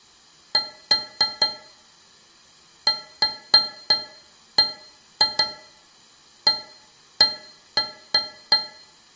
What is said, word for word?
(no speech)